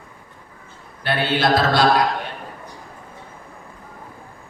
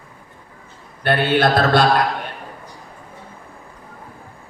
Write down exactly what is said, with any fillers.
dari latar belakang ya.